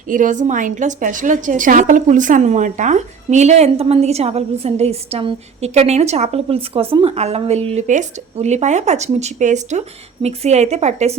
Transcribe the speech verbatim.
ఈరోజు మా ఇంట్లో స్పెషల్ వచ్చేసి చేపల పులుసు అనమాట. మీలో ఎంతమందికి చేపల పులుసు అంటే ఇష్టం? ఇక్కడ నేను చేపల పులుసు కోసం అల్లం వెల్లుల్లి పేస్ట్, ఉల్లిపాయ, పచ్చిమిర్చి పేస్ట్ మిక్సీ అయితే పట్టేసి